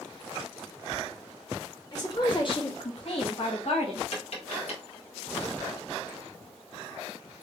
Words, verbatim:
I suppose I shouldn't complain about a garden.